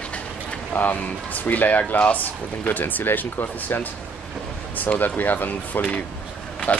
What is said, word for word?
um, three-layer glass with a good insulation coefficient, so that we have a fully